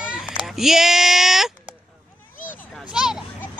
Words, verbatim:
Yeah.